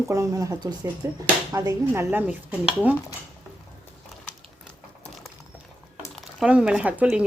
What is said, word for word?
குழம்பு மிளகாத்தூள் சேர்த்து அதையும் நல்லா மிக்ஸ் பண்ணிக்குவோம். குழம்பு மிளகாத்தூள் இங்கே